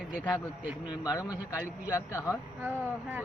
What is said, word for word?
দেখা করতে মানে বারো মাসে কালী পুজো একটা হয়।